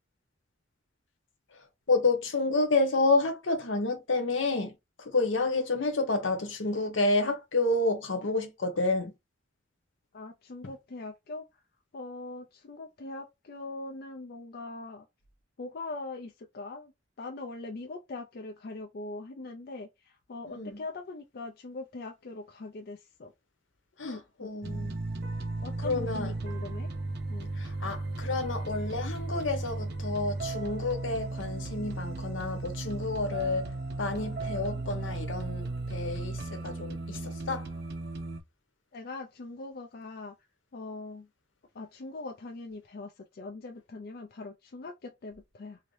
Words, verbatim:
뭐, 너 중국에서 학교 다녔다며? 그거 이야기 좀 해줘봐. 나도 중국에 학교 가보고 싶거든. 아, 중국 대학교? 어, 중국 대학교는 뭔가, 뭐가 있을까? 나는 원래 미국 대학교를 가려고 했는데, 어, 어떻게 응. 하다 보니까 중국 대학교로 가게 됐어. 어, 어떤 부분이 그러면, 궁금해? 응. 아, 그러면 원래 한국에서부터 중국에 관심이 많거나, 뭐 중국어를 많이 배웠거나 이런 베이스가 좀 있었어? 내가 중국어가, 어, 아, 중국어 당연히 배웠었지. 언제부터냐면 바로 중학교 때부터야.